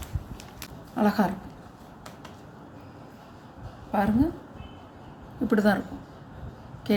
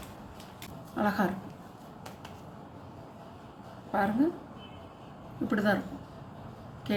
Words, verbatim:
அழகாக இருக்கும் பாருங்கள், இப்படி தான் இருக்கும்.